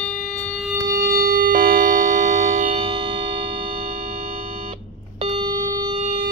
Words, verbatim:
(no speech)